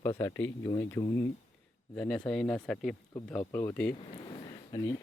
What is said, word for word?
बाप्पासाठी घेऊन घेऊन जाण्यासाठी येण्यासाठी खूप धावपळ होते आणि